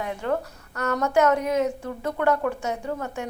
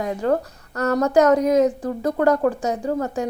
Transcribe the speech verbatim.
ಇದ್ರು. ಮತ್ತು ಅವರಿಗೆ ದುಡ್ಡು ಕೂಡ ಕೊಡ್ತಾಯಿದ್ರು. ಮತ್ತು